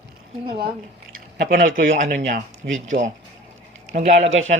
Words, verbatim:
Ano ba? Napanood ko yung ano niya, video. Naglalagay siya